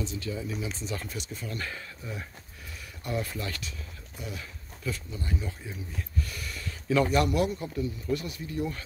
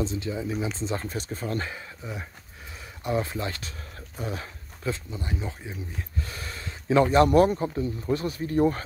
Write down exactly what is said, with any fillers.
sind ja in den ganzen Sachen festgefahren. Äh, aber vielleicht äh, trifft man einen noch irgendwie. Genau, ja, morgen kommt ein größeres Video.